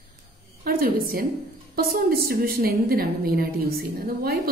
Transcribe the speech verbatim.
അടുത്തൊരു question, Poisson distribution എന്തിനാണ് main ആയിട്ട് യൂസ് ചെയ്യുന്നത്? Why